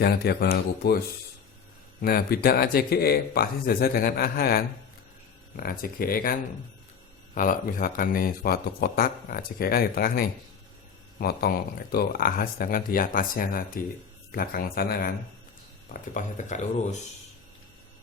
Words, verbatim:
yang diagonal kubus. Nah, bidang A C G E pasti sejajar dengan A H kan. Nah, A C G E kan kalau misalkan nih suatu kotak, A C G E kan di tengah nih, motong itu A H, sedangkan di atasnya, nah, di belakang sana kan, berarti pasti tegak lurus.